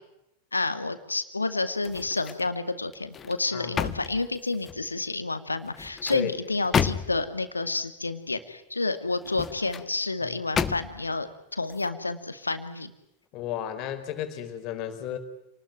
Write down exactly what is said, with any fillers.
啊，我吃或者是你舍掉那个昨天我吃的一啊，顿饭，因为毕竟你只是写一碗饭嘛，所以你一对，定要记得那个时间点，就是我昨天吃了一碗饭，你要同样这样子翻译。哇，那这个其实真的是。